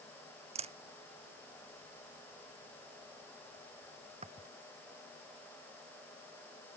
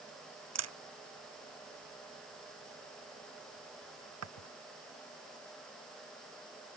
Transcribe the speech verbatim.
(no speech)